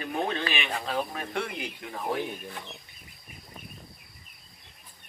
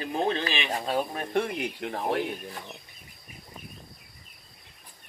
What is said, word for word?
muối nữa nghe. Thằng không thứ gì chịu nổi gì chịu nổi.